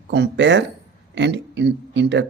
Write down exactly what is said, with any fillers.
compare and in interpret.